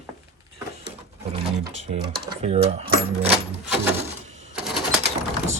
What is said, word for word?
but I need to figure out how I'm going to